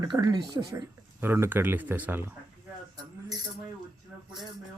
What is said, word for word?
కడలు ఇస్తే సరే, రెండు కడలు ఇస్తే చాలు.